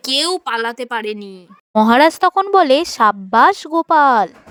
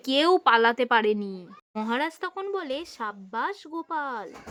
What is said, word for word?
কেউ পালাতে পারেনি। মহারাজ তখন বলে, সাব্বাস গোপাল।